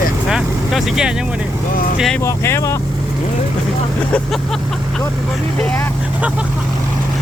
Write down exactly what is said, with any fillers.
ฮะเจ้าสิแก่ยังวันนี้สิให้บอกแพ้ป่ะรถมันมีแผล